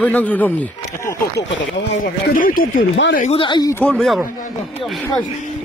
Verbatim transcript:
会弄出那么的，这都没多久的，妈的，我这哎一拖没有了，开始。